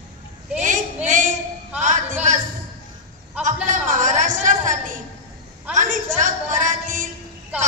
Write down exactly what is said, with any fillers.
एक मे हा दिवस आपल्या महाराष्ट्रासाठी आणि जगभरातील